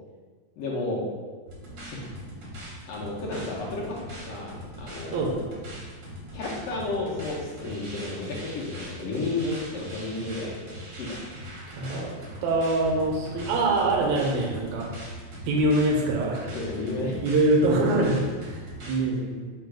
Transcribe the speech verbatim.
でもあの普段さバトルパスとかあの、うん、キャラクターのスポーツに入れるのめちゃくちゃいいですよ。よにんぶんしてもよにんぶんぐらいいいじゃん。キャラクターのスピードあああるね、なんか微妙なやつからいろいろと